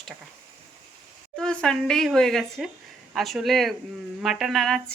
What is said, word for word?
টাকা। তো সানডে হয়ে গেছে, আসলে মাটন আনাচ্ছি